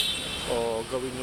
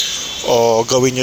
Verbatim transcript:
o gawin nyo